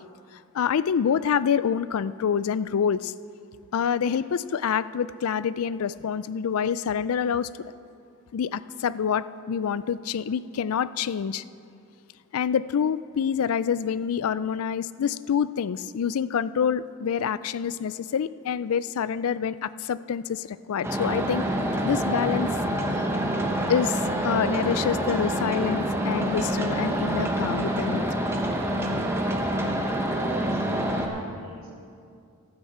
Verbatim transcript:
Uh, I think both have their own controls and roles. Uh, they help us to act with clarity and responsibility, while surrender allows to the accept what we want to change. We cannot change, and the true peace arises when we harmonize these two things, using control where action is necessary and where surrender when acceptance is required. So I think this balance is uh, nourishes the resilience and wisdom and inner calm within.